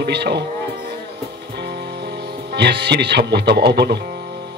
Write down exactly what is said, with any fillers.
Di sao? Ya sini sama tahu apa no?